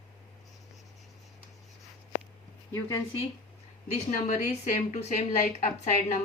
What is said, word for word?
You can see this number is same to same like upside number.